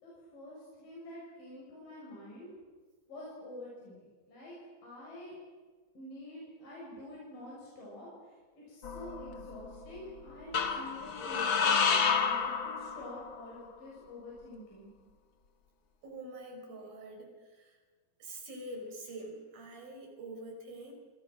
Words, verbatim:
the first thing that came to my mind was overthinking. Like I need I do it non-stop. It's so exhausting. I just need a break that could stop all of this overthinking. Oh my god. Same, same. I overthink